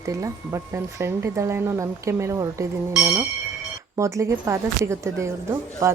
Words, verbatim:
ಗೊತ್ತಿಲ್ಲ. ಬಟ್ ನನ್ನ ಫ್ರೆಂಡ್ ಇದ್ದಾಳೆ ಅನ್ನೋ ನಂಬಿಕೆ ಮೇಲೆ ಹೊರಟಿದ್ದೀನಿ ನಾನು. ಮೊದಲಿಗೆ ಪಾದ ಸಿಗುತ್ತೆ ದೇವ್ರದ್ದು. ಪಾದ